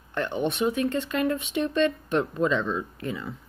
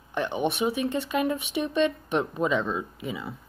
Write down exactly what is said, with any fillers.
I also think is kind of stupid, but whatever, you know.